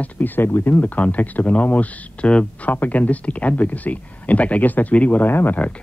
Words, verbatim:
has to be said within the context of an almost uh, propagandistic advocacy. In fact, I guess that's really what I am at heart,